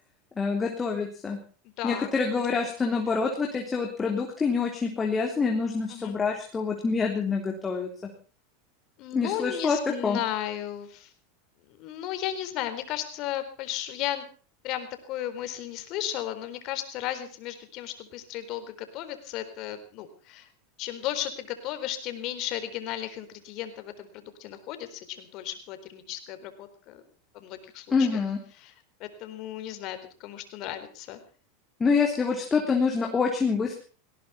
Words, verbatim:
Э, готовиться. Да. Некоторые говорят, что наоборот, вот эти вот продукты не очень полезные, нужно всё Мгм. брать, что вот медленно готовится. Не Ну, не слышала о таком? знаю. Ф ну, я не знаю, мне кажется, больш я прям такую мысль не слышала, но мне кажется, разница между тем, что быстро и долго готовится- это, ну, чем дольше ты готовишь, тем меньше оригинальных ингредиентов в этом продукте находится, чем дольше была термическая обработка во многих случаях. Мгм. Поэтому не знаю, тут кому что нравится. Ну, если вот что-то нужно очень быс